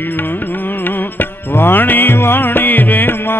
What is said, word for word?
वाणी वाणी रे मा